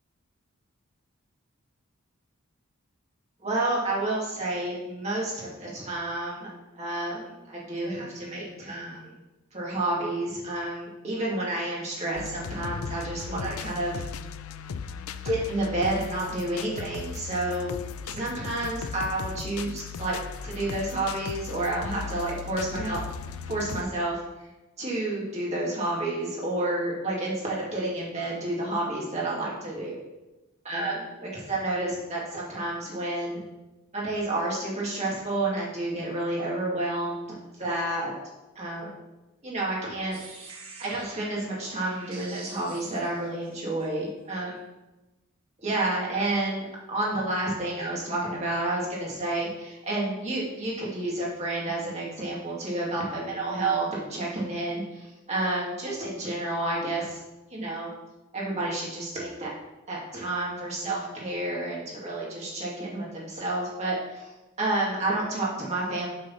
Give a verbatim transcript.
Well, I will say most of the time, um, I do have to make time for hobbies. Um, even when I am stressed, sometimes I just wanna kind of get in the bed and not do anything. So sometimes I'll choose like to do those hobbies or I'll have to like force my help force myself to do those hobbies or like instead of getting in bed, do the hobbies that I like to do. Um, because I noticed that sometimes when my days are super stressful and I do get really overwhelmed that um, you know, I can't I don't spend as much time doing those hobbies that I really enjoy. Um, yeah, and on the last thing I was talking about, I was gonna say, and you you could use a friend as an example too about the mental health and checking in. Um, just in general, I guess, you know, everybody should just take that that time for self-care and to really just check in with themselves. But um, I don't talk to my family